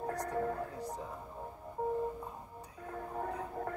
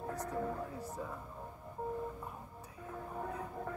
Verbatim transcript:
Este mai este.